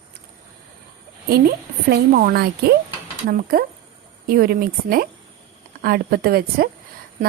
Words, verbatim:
ഇനി ഫ്ലെയിം ഓണാക്കി നമുക്ക് ഈ ഒരു മിക്സിനെ അടുപ്പത്ത് വെച്ച്